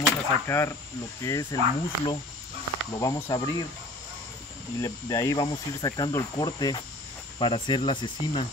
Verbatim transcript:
Vamos a sacar lo que es el muslo, lo vamos a abrir y le, de ahí vamos a ir sacando el corte para hacer la cecina.